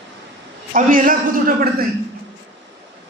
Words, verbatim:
అవి ఎలా కుదుటపడతాయి?